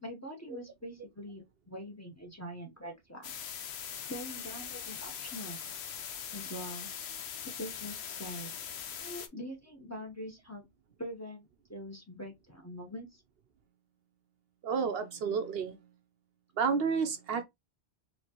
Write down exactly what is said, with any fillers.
My body was basically waving a giant red flag. Slowing down was optional as well. The business said, do you think boundaries help prevent those breakdown moments? Oh, absolutely. Boundaries act